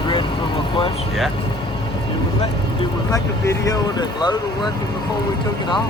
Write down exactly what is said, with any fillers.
Ready for my question? Yeah. Did we make, did we make a video that load was working before we took it off?